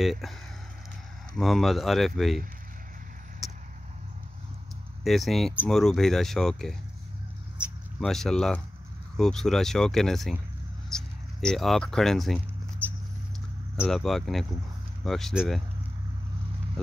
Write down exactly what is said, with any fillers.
मोहम्मद आरिफ भाई ऐसी मोरू भाई का शौक है माशाल्लाह खूबसूरत शौक है न सी ये आप खड़े सी अल्लाह पाक ने को बख्श देवे।